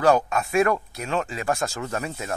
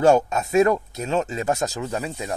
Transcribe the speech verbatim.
a cero, que no le pasa absolutamente nada.